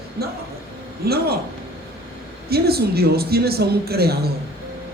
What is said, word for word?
No, no. Tienes un Dios, tienes a un creador.